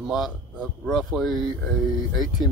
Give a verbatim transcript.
My, uh, roughly a eighteen